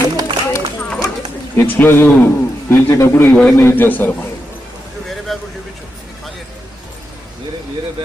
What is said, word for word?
Explosive పీల్చేటప్పుడు ఈ వైర్ని use చేస్తారు.